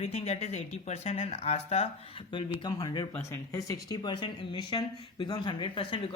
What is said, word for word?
everything that is eighty percent and Asta will become one hundred percent. His sixty percent emission becomes one hundred percent because